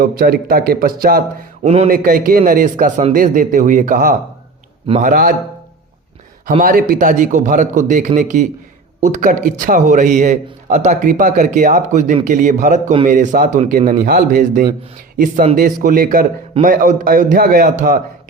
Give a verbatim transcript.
औपचारिकता के पश्चात उन्होंने कैकेयी नरेश का संदेश देते हुए कहा, महाराज, हमारे पिताजी को भरत को देखने की उत्कट इच्छा हो रही है, अतः कृपा करके आप कुछ दिन के लिए भरत को मेरे साथ उनके ननिहाल भेज दें। इस संदेश को लेकर मैं अयोध्या गया था